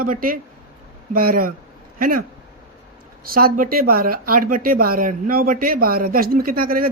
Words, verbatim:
बटे बारह, है ना, सात बटे बारह, आठ बटे बारह, नौ बटे बारह, दस दिन में कितना करेगा?